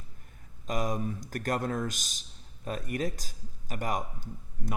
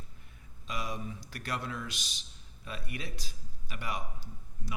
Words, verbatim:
um, the governor's uh, edict about